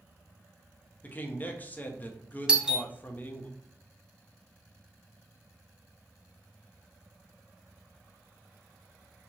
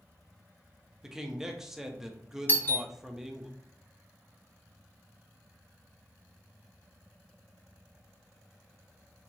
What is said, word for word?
The king next said that goods bought from England